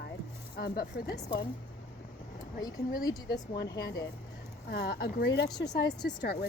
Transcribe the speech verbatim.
Um, but for this one, right, you can really do this one-handed. Uh, a great exercise to start with